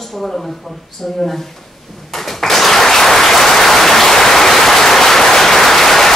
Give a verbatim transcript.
todo lo mejor. Soy una.